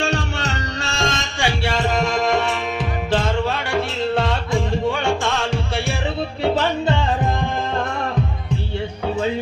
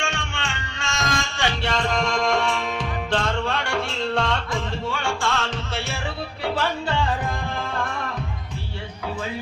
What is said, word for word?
ಧಾರವಾಡ ಜಿಲ್ಲಾ ಕುಂದಗೋಳ ತಾಲೂಕ ಯರಗುಪ್ಪಿ ಬಂಗಾರ.